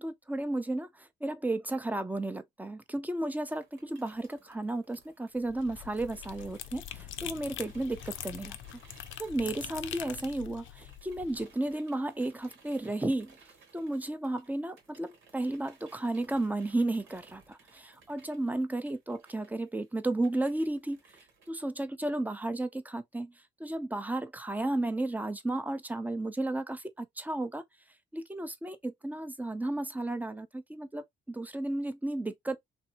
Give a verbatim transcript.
तो थोड़े मुझे ना मेरा पेट सा ख़राब होने लगता है, क्योंकि मुझे ऐसा लगता है कि जो बाहर का खाना होता है उसमें काफ़ी ज़्यादा मसाले-वसाले होते हैं, तो वो मेरे पेट में दिक्कत करने लगता है। तो मेरे साथ भी ऐसा ही हुआ कि मैं जितने दिन वहाँ एक हफ़्ते रही, तो मुझे वहाँ पे ना मतलब पहली बात तो खाने का मन ही नहीं कर रहा था, और जब मन करे तो अब क्या करें, पेट में तो भूख लग ही रही थी। तो सोचा कि चलो बाहर जाके खाते हैं। तो जब बाहर खाया मैंने राजमा और चावल, मुझे लगा काफ़ी अच्छा होगा, लेकिन उसमें इतना ज़्यादा मसाला डाला था कि मतलब दूसरे दिन मुझे इतनी दिक्कत